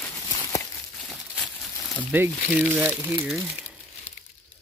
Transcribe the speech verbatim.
a big two right here.